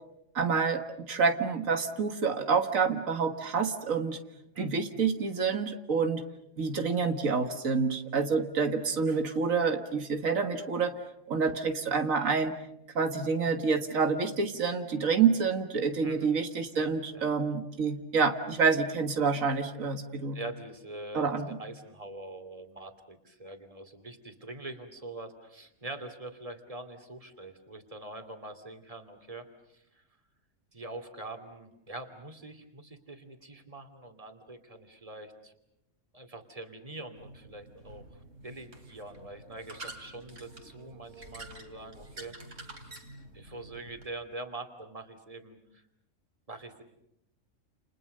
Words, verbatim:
einmal tracken, was du für Aufgaben überhaupt hast und wie wichtig die sind und wie dringend die auch sind. Also, da gibt's so 'ne Methode, die Vier-Felder-Methode, und da trägst du einmal ein, quasi Dinge, die jetzt grade wichtig sind, die dringend sind, äh, Dinge, die Mhm. wichtig sind, ähm, die ja, ich weiß nicht, kennst du wahrscheinlich, äh, so wie du Ja, diese grade diese an Eisenhower-Matrix, ja genau, so wichtig, dringlich und so was. Ja, das wäre vielleicht gar nicht so schlecht, wo ich dann auch einfach mal sehen kann: „Okay“ „die Aufgaben, ja, muss ich muss ich definitiv machen und andere kann ich vielleicht einfach terminieren und vielleicht dann auch delegieren“, weil ich neige dann schon dazu, manchmal zu sagen: „Okay, bevor es irgendwie der und der macht, dann mache ich's eben mache ich's“